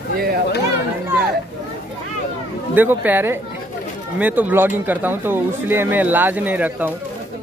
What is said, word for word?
देखो प्यारे, मैं तो ब्लॉगिंग करता हूँ तो इसलिए मैं लाज नहीं रखता हूँ।